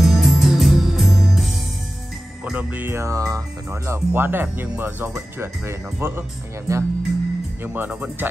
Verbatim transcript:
Con đầm ly uh, phải nói là quá đẹp nhưng mà do vận chuyển về nó vỡ anh em nhé. Nhưng mà nó vẫn chạy